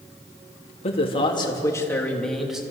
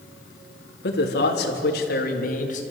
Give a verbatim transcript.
But the thoughts of which there remains